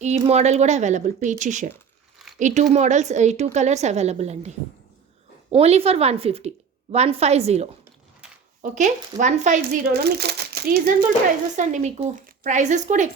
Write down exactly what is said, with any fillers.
ఈ మోడల్ కూడా available, peachy shade. ఈ టూ మోడల్స్, ఈ టూ కలర్స్ అవైలబుల్ అండి. Only for one fifty, one five zero. Okay, one five జీరోలో మీకు రీజనబుల్ ప్రైజెస్ అండి. మీకు ప్రైజెస్ కూడా